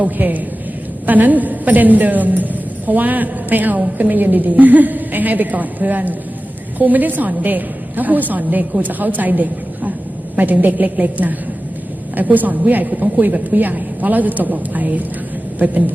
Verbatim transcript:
โอเคตอนนั้นประเด็นเดิมเพราะว่าไม่เอาขึ้นมายืนดีๆให้ให้ไปกอดเพื่อนครูไม่ได้สอนเด็กถ้าครูสอนเด็กครูจะเข้าใจเด็กหมายถึงเด็กเล็กๆนะแต่ครูสอนผู้ใหญ่ครูต้องคุยแบบผู้ใหญ่เพราะเราจะจบออกไปไปเป็น